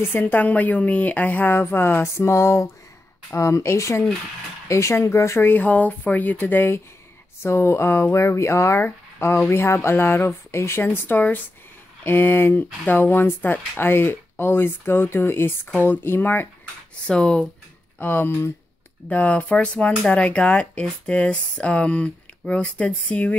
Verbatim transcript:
Sintang Mayumi, I have a small um, Asian Asian grocery haul for you today. So uh, where we are, uh, we have a lot of Asian stores, and the ones that I always go to is called E-Mart. So um, the first one that I got is this um, roasted seaweed.